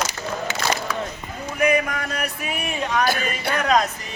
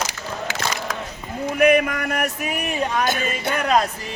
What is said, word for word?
मुले मानसी आले घरासी